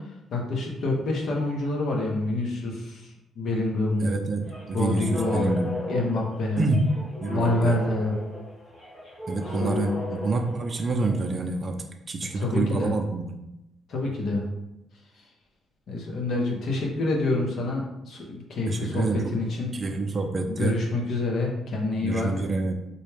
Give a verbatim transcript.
Yaklaşık dört beş tane oyuncuları var yani Vinicius, Bellingham, Evet, evet. Vinicius, Rodrigo, Bellingham. Mbappe, Mbappe. Valverde. Evet, bunları bunlar bana biçilmez oyuncular yani. Artık hiç kimi Tabii koyup ki de. alamam. Tabii ki de. Neyse Önderciğim, teşekkür ediyorum sana su- keyifli Teşekkür ederim. sohbetin Çok için. keyifli bir sohbetti. Görüşmek üzere. Kendine iyi Görüşmek bak. üzere.